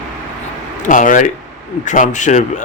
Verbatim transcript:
All right, Trump should